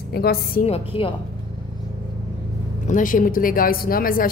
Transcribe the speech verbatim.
negocinho aqui, ó. Eu não achei muito legal isso não, mas eu